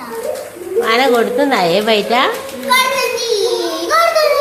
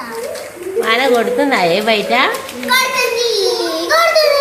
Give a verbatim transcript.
వాన కొడుతుందా ఏ బయట?